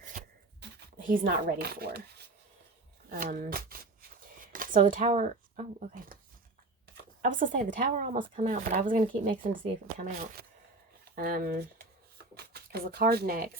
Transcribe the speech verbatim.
he's not ready for. Um, so the Tower, oh, okay. I was going to say, the Tower almost come out, but I was going to keep mixing to see if it come out. Um, because the card next